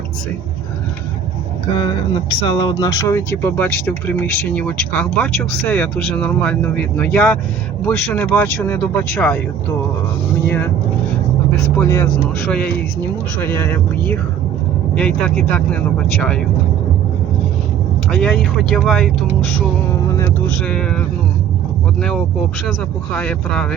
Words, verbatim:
Написала одна, що ви типу, бачите в приміщенні в очках. Бачу все, я тут вже нормально видно. Я більше не бачу, не добачаю, то мені безполезно. Що я їх зніму, що я їх, я і так, і так не добачаю. А я їх одягаю, тому що мене дуже, ну, одне око взагалі запухає праве.